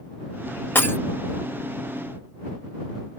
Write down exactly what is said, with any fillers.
(no speech)